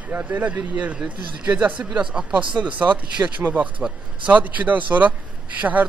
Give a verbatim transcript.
Yəni belə bir yerdir. Düzdür, gecəsi biraz apaslıdır. Saat ikiyə kimi vaxt var. Saat ikidən sonra şəhər